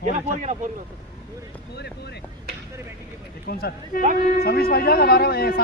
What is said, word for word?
कौन सा सर्विस पाहिजे का बारा